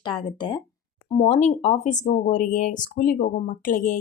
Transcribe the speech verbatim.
ಇಷ್ಟ ಆಗುತ್ತೆ. ಮಾರ್ನಿಂಗ್ ಆಫೀಸ್ಗೆ ಹೋಗೋರಿಗೆ, ಸ್ಕೂಲಿಗೆ ಹೋಗೋ ಮಕ್ಕಳಿಗೆ